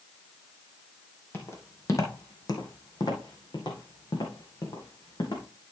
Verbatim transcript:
(no speech)